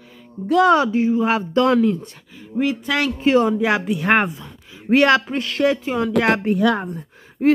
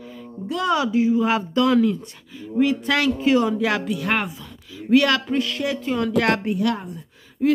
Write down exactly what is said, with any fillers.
God, you have done it. We thank you on their behalf. We appreciate you on their behalf. We